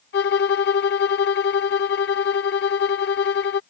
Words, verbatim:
(no speech)